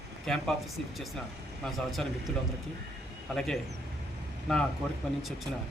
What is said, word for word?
camp ఆఫీస్కి చేసిన నా సహచార మిత్రులందరికీ, అలాగే నా కోరిక పని నుంచి వచ్చిన